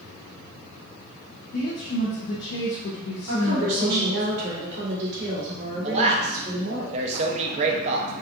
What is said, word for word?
The instruments of the chase would be Our conversation now turned upon the details of our Alas, there are so many great thoughts